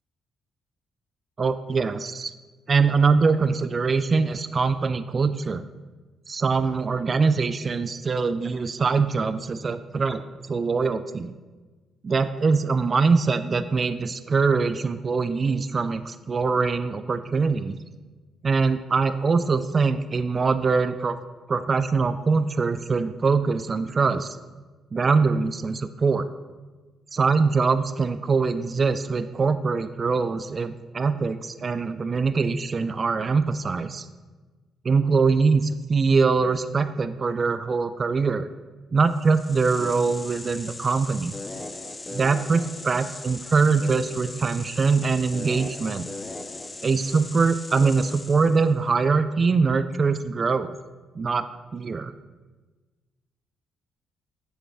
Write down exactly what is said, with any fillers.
Oh, yes. And another consideration is company culture. Some organizations still view side jobs as a threat to loyalty. That is a mindset that may discourage employees from exploring opportunities. And I also think a modern pro- professional culture should focus on trust, boundaries, and support. Side jobs can coexist with corporate roles if ethics and communication are emphasized. Employees feel respected for their whole career, not just their role within the company. That respect encourages retention and engagement. A super, I mean, a supportive hierarchy nurtures growth, not fear.